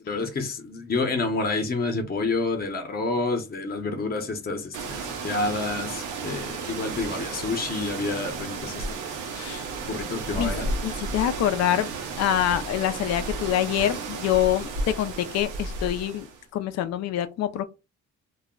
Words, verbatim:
La verdad es que es- yo enamoradísimo de ese pollo, del arroz, de las verduras estas este, salteadas. Eh, igual te digo, había sushi, había también estos burritos que Me, hici- me traían. hiciste acordar a la salida que tuve ayer. Yo te conté que estoy comenzando mi vida como